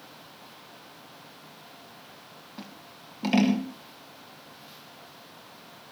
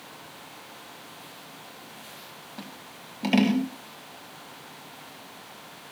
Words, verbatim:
(no speech)